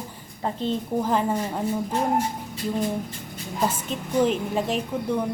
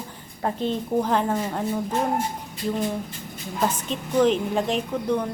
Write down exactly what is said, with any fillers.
pakikuha ng ano dun, yung basket ko, inilagay ko dun.